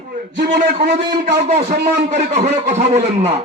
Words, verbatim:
জীবনে কোনোদিন কাউকে অসম্মান করে কখনো কথা বলেন না।